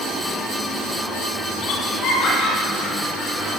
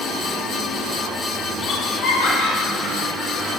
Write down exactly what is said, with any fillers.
(no speech)